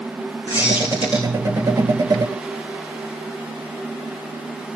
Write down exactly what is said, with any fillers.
(no speech)